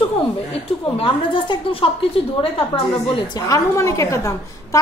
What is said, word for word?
একটু কমবে একটু কমবে আমরা জাস্ট একদম সবকিছু ধরে তারপর আমরা বলেছি আনুমানিক একটা দাম।